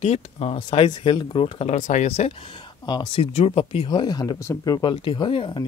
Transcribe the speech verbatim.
টিত size health growth colour চাই আছে সিজুৰ পাপি হয় one hundred percent pure quality হয়।